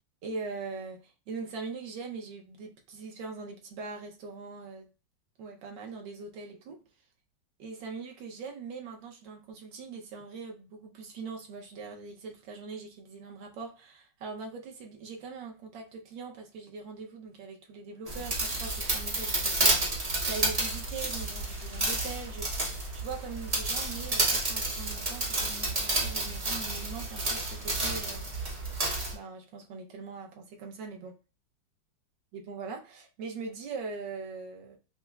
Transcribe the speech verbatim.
Et, euh, et donc c'est un milieu que j'aime et j'ai eu des petites expériences dans des petits bars, restaurants, euh, ouais, pas mal, dans des hôtels et tout. Et c'est un milieu que j'aime, mais maintenant je suis dans le consulting et c'est en vrai beaucoup plus finance. Tu vois, je suis derrière des Excel toute la journée, j'écris des énormes rapports. Alors d'un côté, c'est, bi- j'ai quand même un contact client parce que j'ai des rendez-vous donc avec tous les développeurs. Chaque fois, c'est sur mes têtes, je fais la visiter, donc j'ai des d'hôtel, je, je vois comme des gens, mais euh, quatre-vingts pour cent de mon temps, c'est comme une je me dis, mais il manque un peu ce côté. Euh, bah, je pense qu'on est tellement à penser comme ça, mais bon. Mais bon, voilà. Mais je me dis, euh,